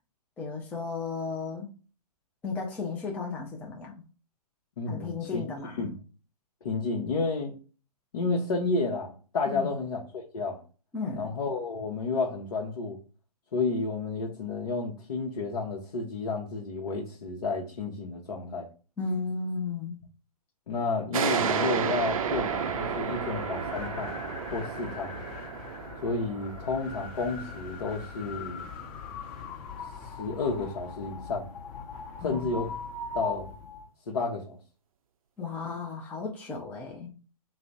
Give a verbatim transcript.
比如说你的情绪通常是怎么样？很平静的吗？平静，因为因为深夜啦，大家都很想睡觉，嗯，然后我们又要很专注，所以我们也只能用听觉上的刺激让自己维持在清醒的状态。嗯，那因为我们如果要做就是一天跑三趟或四趟，所以通常工时都是十二个小时以上，甚至有到十八个小时。哇，好久哎！